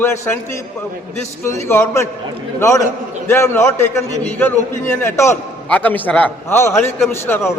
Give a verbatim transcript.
We have sent the, this to the government. Not, they have not taken the legal opinion at all. Ah, Commissioner. How, Hari Commissioner.